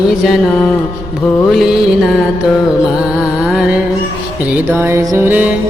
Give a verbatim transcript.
যেন ভুলি না তোমার হৃদয় জুড়ে।